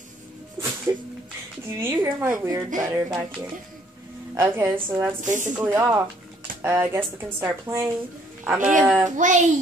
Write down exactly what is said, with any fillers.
Do you hear my weird butter back here? Okay, so that's basically all. Uh, I guess we can start playing. I'm uh. Wait.